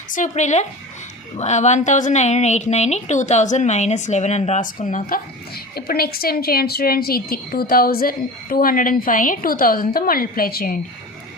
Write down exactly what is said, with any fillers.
So ఇప్పుడు ఇలా one thousand nine hundred eighty నైన్ని two thousand minus eleven అని రాసుకున్నాక ఇప్పుడు నెక్స్ట్ టైం చేయండి స్టూడెంట్స్, ఈ two thousand two hundred and ఫైవ్ని two థౌజండ్తో multiply చేయండి.